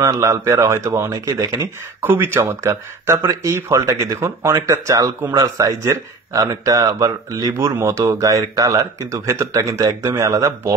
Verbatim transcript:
লাল পেয়ারা হয়তো বা অনেকেই দেখেনি, খুবই চমৎকার। তারপরে এই ফলটাকে দেখুন, অনেকটা চাল কুমড়ার সাইজের, অনেকটা আবার লেবুর মতো গায়ের কালার, কিন্তু ভেতরটা কিন্তু একদমই আলাদা।